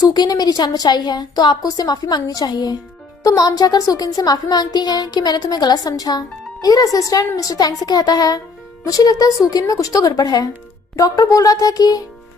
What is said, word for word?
सुकिन ने मेरी जान बचाई है तो आपको उससे माफी मांगनी चाहिए। तो मॉम जाकर सुकिन से माफी मांगती हैं कि मैंने तुम्हें गलत समझा। इधर असिस्टेंट मिस्टर थैंक से कहता है मुझे लगता है सुकिन में कुछ तो गड़बड़ है। डॉक्टर बोल रहा था कि